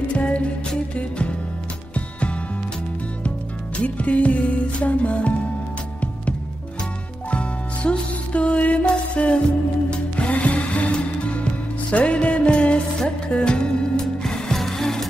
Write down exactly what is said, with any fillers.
terk edip gittiği zaman sus duymasın, söyleme sakın.